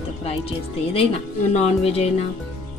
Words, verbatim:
fry చేస్తే ఏదైనా non veg అయినా